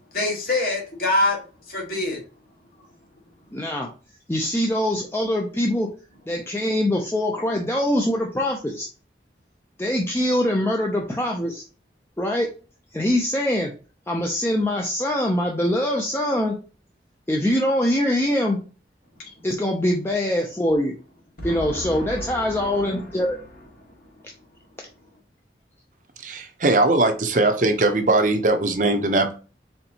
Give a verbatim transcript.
They said, God forbid. Now, you see those other people that came before Christ, those were the prophets. They killed and murdered the prophets, right? And he's saying, I'm going to send my son, my beloved son. If you don't hear him, it's going to be bad for you. You know, so that ties all in together. Hey, I would like to say I thank everybody that was named in that